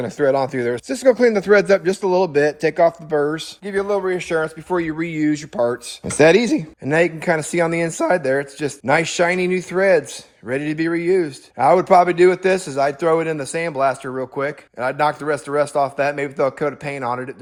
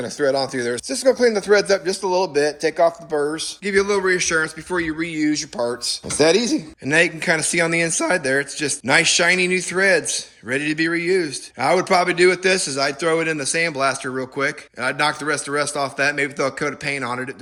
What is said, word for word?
thread on through there. So just go clean the threads up just a little bit, take off the burrs, give you a little reassurance before you reuse your parts. It's that easy. And now you can kind of see on the inside there, it's just nice shiny new threads ready to be reused. I would probably do with this is I'd throw it in the sandblaster real quick and I'd knock the rest of the rest off that, maybe throw a coat of paint on it.